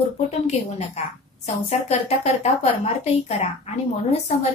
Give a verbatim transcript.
पुरपुटून घेऊ नका. संसार करता करता परमार्थही करा आणि म्हणूनच समर्थ